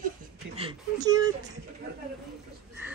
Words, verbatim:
Cute.